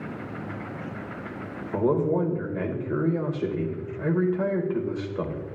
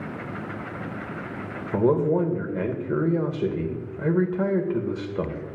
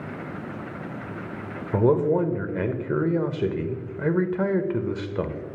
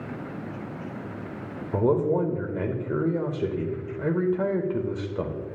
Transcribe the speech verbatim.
Full of wonder and curiosity, I retired to the stump